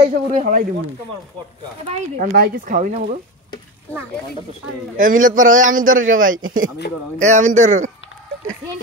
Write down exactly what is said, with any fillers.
এইসব পুরো হালাই দিমু কারণ ভাই কিছু খাওই না মগো না এ মিলাত পারো আমি ধরো সবাই আমি ধরো আমি ধরো